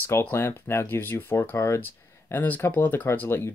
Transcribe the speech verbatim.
Skull Clamp now gives you four cards, and there's a couple other cards that let you